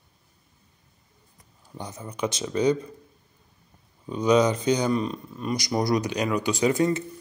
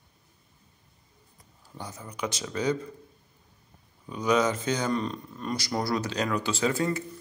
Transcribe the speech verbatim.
لحظة فقط شباب، ظاهر فيها مش موجود الآن الأوتو سيرفينج.